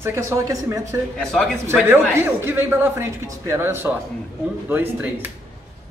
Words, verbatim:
Isso aqui é só o aquecimento. Você, é só aquecimento. Você vê o que, o que vem pela frente, o que te espera. Olha só. Hum. Um, dois, três.